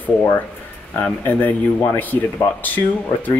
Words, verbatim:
four, um, and then you want to heat it about two or three